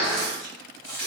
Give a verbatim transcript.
(no speech)